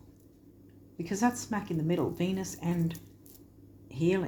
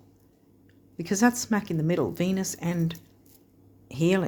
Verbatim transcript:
because that's smack in the middle, Venus and healing.